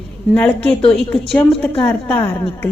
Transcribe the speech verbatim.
ਨਲਕੇ ਤੋਂ ਇੱਕ ਚਮਤਕਾਰ ਧਾਰ ਨਿਕਲੀ।